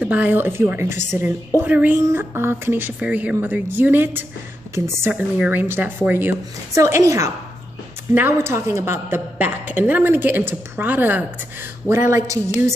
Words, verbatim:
the bio if you are interested in ordering a Kanisha Fairy Hair Mother unit. We can certainly arrange that for you. So anyhow, now we're talking about the back, and then I'm going to get into product, what I like to use